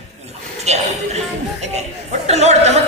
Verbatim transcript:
ಒಟ್ಟು ನೋಡಿ